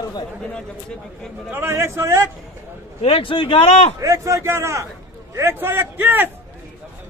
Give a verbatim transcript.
एक सौ एक, एक सौ ग्यारह, एक सौ ग्यारह, एक सौ इक्कीस,